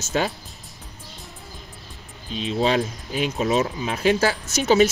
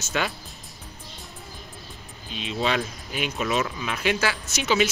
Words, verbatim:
Está igual en color magenta, cinco mil